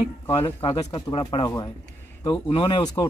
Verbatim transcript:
कागज़ का टुकड़ा पड़ा हुआ है, तो उन्होंने उसको